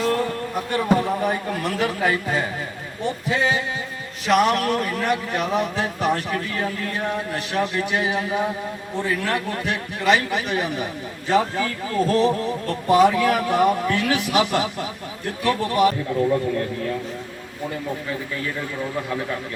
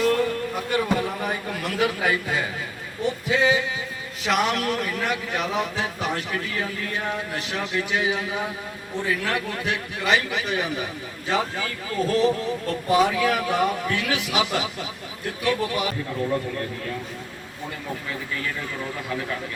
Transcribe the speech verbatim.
ਅਗਰਵਾਲਾਂ ਦਾ ਇੱਕ ਮੰਦਿਰ ਟਾਈਪ ਹੈ, ਉੱਥੇ ਸ਼ਾਮ ਨੂੰ ਇੰਨਾ ਕੁ ਜ਼ਿਆਦਾ ਉੱਥੇ ਤਾਸ਼ ਖੇਡੀ ਜਾਂਦੀ ਆ, ਨਸ਼ਾ ਵੇਚਿਆ ਜਾਂਦਾ ਔਰ ਇੰਨਾ ਕੁ ਉੱਥੇ ਕ੍ਰਾਈਮ ਕੀਤਾ ਜਾਂਦਾ, ਜਦ ਕਿ ਉਹ ਵਪਾਰੀਆਂ ਦਾ ਬਿਜ਼ਨਸ ਹੱਬ ਜਿੱਥੋਂ ਵਪਾਰ ਦੀ ਪ੍ਰੋਬਲਮ ਹੋਈਆਂ ਸੀਗੀਆਂ ਉਹਨੇ ਮੌਕੇ ਤੇ ਕਈ ਇਹਦੇ ਵਿਰੋਧ ਹੱਲ ਕਰ